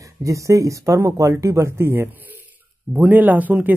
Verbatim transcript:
जिससे sperm quality बढ़ती है। भुने लहसुन के